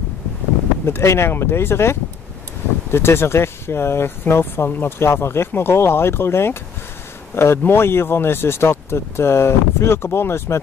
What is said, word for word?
Met één engel met deze rig. Dit is een rig uh, geknoopt van het materiaal van Rigmarole Hydrolink. Uh, het mooie hiervan is, is dat het uh, fluorocarbon is met